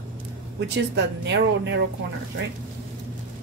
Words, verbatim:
which is the narrow, narrow corners, right?